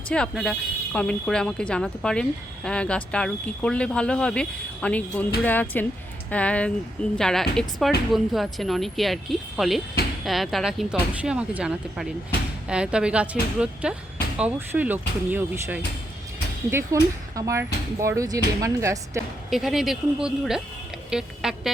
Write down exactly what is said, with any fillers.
আছে আপনারা কমেন্ট করে আমাকে জানাতে পারেন গাছটা আরও কী করলে ভালো হবে। অনেক বন্ধুরা আছেন যারা এক্সপার্ট বন্ধু আছেন অনেকে আর কি, ফলে তারা কিন্তু অবশ্যই আমাকে জানাতে পারেন। তবে গাছের গ্রোথটা অবশ্যই লক্ষণীয় বিষয়। দেখুন আমার বড় যে লেমন গাছটা, এখানে দেখুন বন্ধুরা একটা